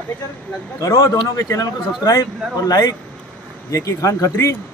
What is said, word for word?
करो दोनों के चैनल को सब्सक्राइब और लाइक। जैकी खान खत्री।